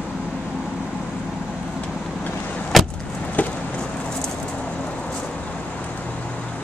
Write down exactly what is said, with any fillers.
(no speech)